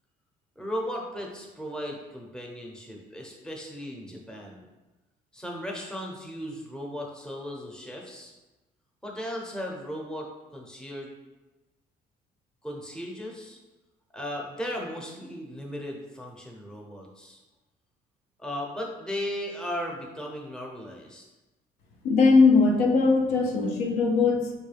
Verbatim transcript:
Robot pets provide companionship, especially in Japan. Some restaurants use robot servers or chefs. Hotels have robot concierge, concierges. Uh, they are mostly limited function robots, uh, but they are becoming normalized. Then what about uh, social robots?